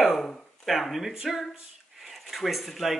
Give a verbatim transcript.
Oh, down in its roots, twisted like